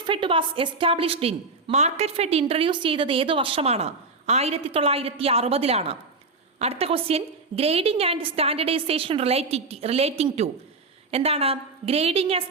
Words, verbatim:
Fed was established in market fed introduce ചെയ്തത് ഏത് വർഷമാണ്? ആയിരത്തി തൊള്ളായിരത്തി അറുപതിലാണ്. അടുത്ത question, grading and standardisation relating relating to എന്താണ്? ഗ്രേഡിംഗ്